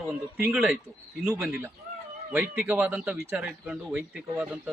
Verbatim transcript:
ಒಂದು ತಿಂಗಳಾಯಿತು, ಇನ್ನೂ ಬಂದಿಲ್ಲ. ವೈಯಕ್ತಿಕವಾದಂಥ ವಿಚಾರ ಇಟ್ಕೊಂಡು ವೈಯಕ್ತಿಕವಾದಂಥ